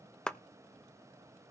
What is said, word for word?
(no speech)